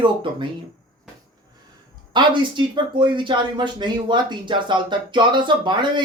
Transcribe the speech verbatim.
रोक टोक नहीं है। अब इस चीज पर कोई विचार विमर्श नहीं हुआ तीन चार साल तक। चौदह सौ बानवे